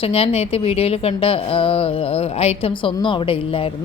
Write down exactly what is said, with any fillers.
പക്ഷെ ഞാൻ നേരത്തെ വീഡിയോയിൽ കണ്ട ഐറ്റംസ് ഒന്നും അവിടെ ഇല്ലായിരുന്നു.